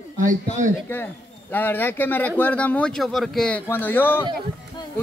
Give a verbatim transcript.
Ahí está. Es que la verdad es que me recuerda mucho porque cuando yo